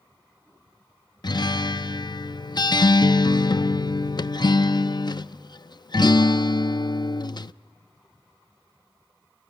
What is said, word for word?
(no speech)